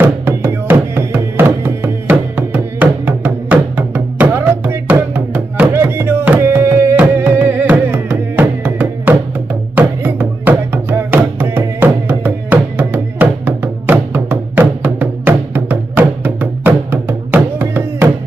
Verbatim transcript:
(no speech)